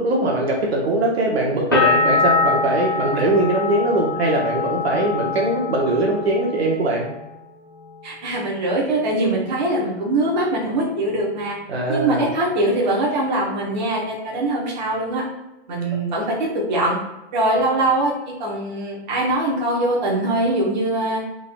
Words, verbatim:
Lúc mà bạn gặp cái tình huống đó cái bạn bực thì bạn bạn sao? Bạn phải bạn để nguyên cái đống chén đó luôn, hay là bạn vẫn phải bạn cắn rứt bạn rửa cái đống chén đó cho em của bạn? À, mình rửa chứ, tại vì mình thấy là mình cũng ngứa mắt, mình hổng có chịu được mà. Nhưng mà cái À, khó chịu thì vẫn ở trong lòng mình nha, nên cho đến hôm sau luôn á, mình vẫn phải tiếp tục dọn. Rồi lâu lâu á, chỉ cần ai nói một câu vô tình thôi, ví dụ như, ơ